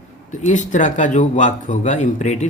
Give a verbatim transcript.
तो इस तरह का जो वाक्य होगा इम्परेटिव